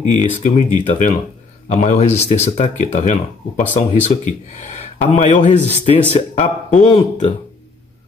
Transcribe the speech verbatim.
E esse que eu medi, tá vendo? A maior resistência tá aqui, tá vendo? Vou passar um risco aqui. A maior resistência aponta